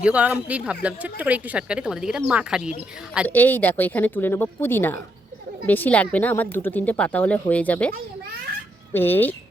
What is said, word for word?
Video করা complete, ভাবলাম ছোট্ট করে একটু শর্টকাটে তোমাদের দিকে এটা মাখা দিয়ে দিই। আর এই দেখো এখানে তুলে নেবো পুদিনা, বেশি লাগবে না, আমার দুটো তিনটে পাতা হলে হয়ে যাবে। এই